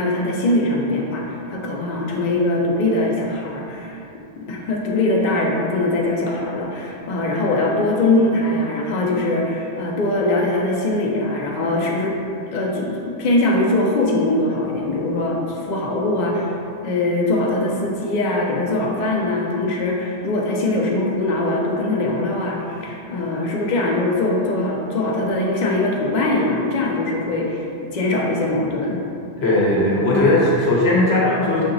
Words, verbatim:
他在心理上的变化，他渴望成为一个独立的小孩儿，独立的大人不能再叫小孩了啊。然后我要多尊重他呀，然后就是呃多了解他的心理呀，然后是不是呃偏向于做后勤工作好一点，比如说扶好路啊，呃做好他的司机啊，给他做好饭呐。同时，如果他心里有什么苦恼，我要多跟他聊聊啊。呃，是不是这样就是做做做好他的一个像一个同伴一样，这样就是会减少一些矛盾。对对对，我觉得首先家长就